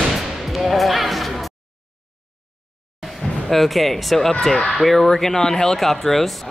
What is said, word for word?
Okay, so update. We're working on Helicopteros.